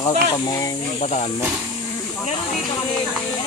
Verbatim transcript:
Ang pamong bataan mo.